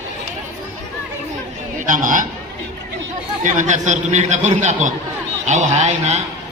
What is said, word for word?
थांबा ते म्हणतात सर तुम्ही एकदा करून दाखवा. अहो हाय ना